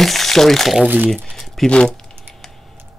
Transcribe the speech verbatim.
sorry for all the people